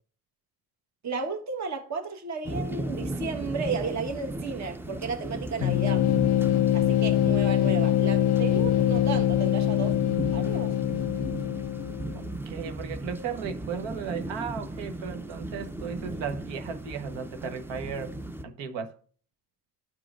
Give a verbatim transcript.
La última, la cuatro, yo la vi en diciembre y la vi en el cine, porque era temática Navidad. Así que es nueva, nueva. La anterior no tanto, tendrá ya dos años. Ok, porque creo que recuerdo la... Ah, ok, pero entonces tú dices las viejas, viejas, las de Terrifier antiguas.